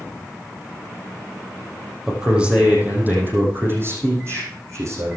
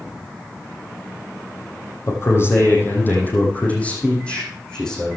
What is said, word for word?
A prosaic ending to a pretty speech, she said.